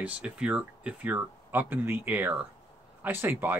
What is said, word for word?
If you're if you're up in the air, I say bye.